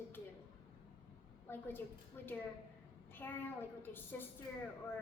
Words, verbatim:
do, like with your with your parent, like with your sister or